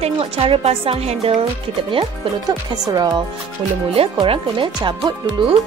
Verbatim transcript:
Tengok cara pasang handle kita punya penutup kaserol. Mula-mula korang kena cabut dulu